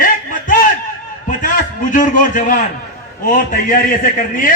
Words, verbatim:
एक मतदान पचास बुजुर्ग और जवान, और तैयारी ऐसे करनी है।